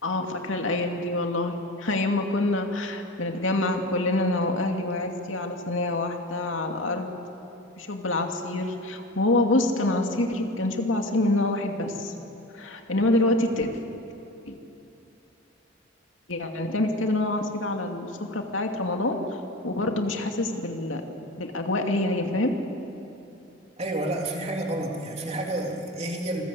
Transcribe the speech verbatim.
آه، فاكرة الأيام دي والله، أيام ما كنا بنتجمّع كلّنا أنا وأهلي وعيلتي على صينية واحدة على الأرض، نشُب العصير، وهو بُص كان عصير كان شوب عصير من نوع واحد بس، إنّما دلوقتي ت يعني تعمل كده نوع عصير على السفرة بتاعة رمضان، وبرضه مش حاسس بال بالأجواء هي، هي فاهم؟ ايوه، لا في حاجه غلط، يعني في حاجه. ايه هي